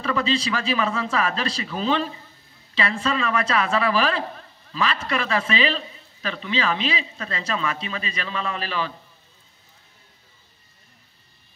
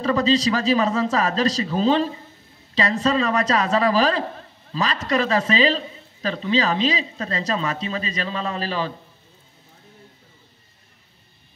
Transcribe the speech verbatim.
छत्रपती शिवाजी महाराजांचा आदर्श घेऊन कॅन्सर नावाच्या आजारावर मात करत असेल तर तुम्ही आम्ही तर त्यांच्या मातीमध्ये जन्माला आलेलो आहोत।